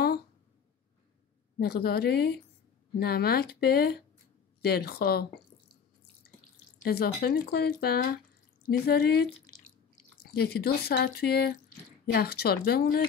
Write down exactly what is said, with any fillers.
مقدار نمک به دلخواه اضافه میکنید و میذارید یکی دو ساعت توی یخچال بمونه